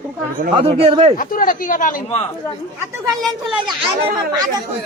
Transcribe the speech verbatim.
আতুর কি করবে আতুর এটা কি কথা নেই আতুর গাল লেন চলে যায় আইনের পাগা